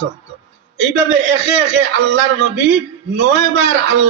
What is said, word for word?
শর্ত। এইভাবে একে একে আল্লাহর নবী নয় বার আল্লাহ